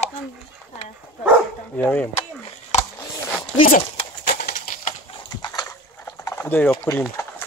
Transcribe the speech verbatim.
Ja vem. Vidim! Gdje je prim.